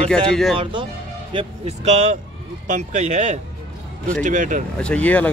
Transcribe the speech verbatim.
क्या चीज है? ये इसका पंप का ही है डिस्ट्रीब्यूटर। अच्छा, ये अलग